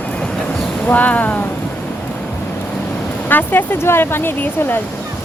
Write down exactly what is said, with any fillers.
Wow, আস্তে আস্তে জোয়ারের পানি এদিকে চলে আসবে।